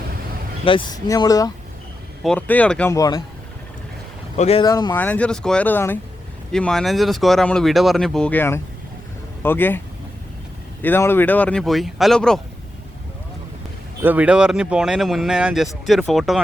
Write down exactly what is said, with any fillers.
Guys ഇനി നമ്മളിതാ പുറത്തേക്ക് കിടക്കാൻ പോവാണ്. ഓക്കെ, ഇതാണ് മാനേജർ സ്ക്വയർ. ഇതാണ് ഈ മാനേജർ സ്ക്വയർ. നമ്മൾ വിട പറഞ്ഞ് പോവുകയാണ്. ഓക്കെ, ഇത് നമ്മൾ വിട പറഞ്ഞ് പോയി. ഹലോ ബ്രോ, ഇത് വിട പറഞ്ഞ് പോണതിന് മുന്നേ ഞാൻ ജസ്റ്റ് ഒരു ഫോട്ടോ